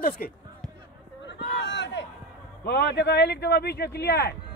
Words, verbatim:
उसके वो देखो ये लिख दो बीच में क्लियर है।